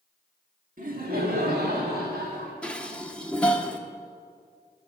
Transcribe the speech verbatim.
(no speech)